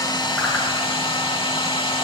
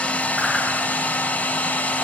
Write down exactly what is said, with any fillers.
(no speech)